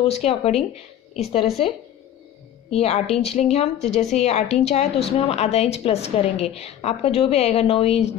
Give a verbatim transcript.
तो उसके अकॉर्डिंग इस तरह से ये आठ इंच लेंगे हम। तो जैसे ये आठ इंच आया तो उसमें हम आधा इंच प्लस करेंगे। आपका जो भी आएगा नौ इंच